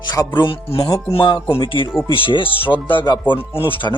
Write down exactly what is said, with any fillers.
সাব্রুম মহকুমা কমিটির অফিসে শ্রদ্ধা জ্ঞাপন অনুষ্ঠানে